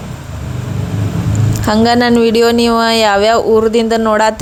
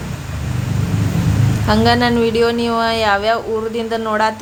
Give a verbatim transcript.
ಹಂಗೆ ನನ್ನ ವಿಡಿಯೋ ನೀವು ಯಾವ್ಯಾವ ಊರದಿಂದ ನೋಡಾತ್ತೀರಿ